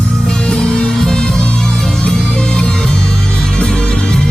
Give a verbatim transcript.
(no speech)